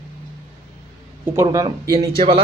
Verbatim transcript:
ऊपर उठाना, ये नीचे वाला